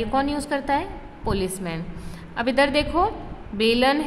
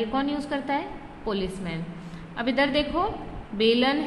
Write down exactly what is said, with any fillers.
कौन यूज़ करता है? पुलिसमैन। अब इधर देखो, बेलन